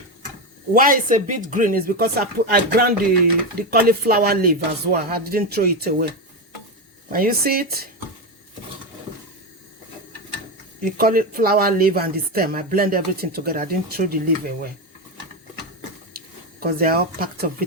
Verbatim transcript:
Why it's a bit green is because I put I ground the, the cauliflower leaf as well. I didn't throw it away. Can you see it? The cauliflower leaf and the stem. I blend everything together. I didn't throw the leaf away. Because they are all packed of